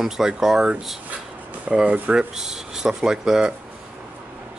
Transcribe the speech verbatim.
like guards, uh, grips, stuff like that.